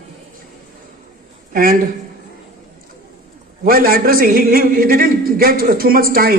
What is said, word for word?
And while addressing, he, he, he didn't get too much time